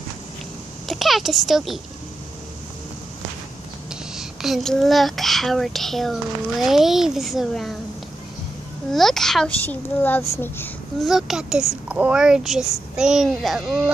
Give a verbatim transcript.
The cat is still eating. And look how her tail waves around. Look how she loves me. Look at this gorgeous thing that